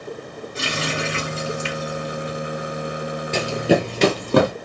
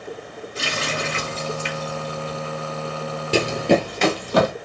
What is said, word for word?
(no speech)